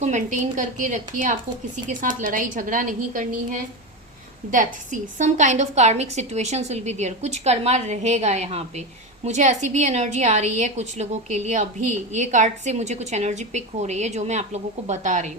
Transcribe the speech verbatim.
को मेंटेन करके रखिए। आपको किसी के साथ लड़ाई झगड़ा नहीं करनी है। Death, C some kind of कार्मिक सिचुएशंस विल बी देयर, कुछ कर्मा रहेगा यहाँ पे। मुझे ऐसी भी एनर्जी आ रही है कुछ लोगों के लिए। अभी ये कार्ड से मुझे कुछ एनर्जी पिक हो रही है जो मैं आप लोगों को बता रही हूँ।